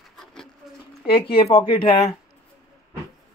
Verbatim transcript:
एक ये पॉकेट है,